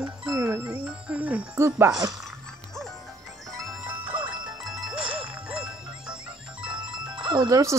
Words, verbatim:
Goodbye. Oh, there's a